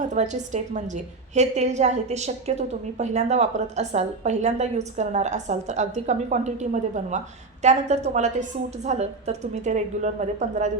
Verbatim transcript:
महत्त्वाची स्टेप म्हणजे हे तेल जे आहे ते शक्यतो तुम्ही पहिल्यांदा वापरत असाल, पहिल्यांदा यूज करणार असाल तर अगदी कमी क्वांटिटीमध्ये बनवा. त्यानंतर तुम्हाला ते सूट झालं तर तुम्ही ते रेग्युलरमध्ये पंधरा दिवस